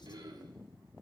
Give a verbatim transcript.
(no speech)